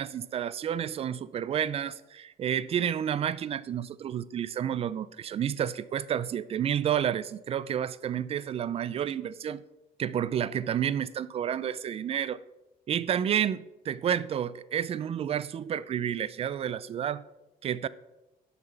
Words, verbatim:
Las instalaciones son súper buenas. Eh, tienen una máquina que nosotros utilizamos los nutricionistas que cuesta siete mil dólares y creo que básicamente esa es la mayor inversión que por la que también me están cobrando ese dinero. Y también te cuento, es en un lugar súper privilegiado de la ciudad que